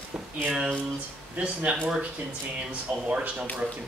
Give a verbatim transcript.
And this network contains a large number of computers.